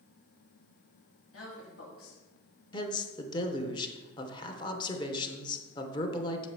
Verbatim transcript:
Now for the books. Hence the deluge of half observations of Verbalite